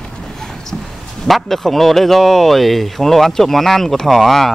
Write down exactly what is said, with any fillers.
Bắt được khổng lồ đây rồi. Khổng lồ ăn trộm món ăn của thỏ à.